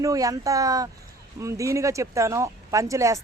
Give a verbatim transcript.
నువ్వు ఎంత దీనిగా చెప్తానో పంచులేస్తా